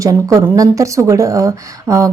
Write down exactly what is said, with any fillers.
पूजन करून नंतर सुगड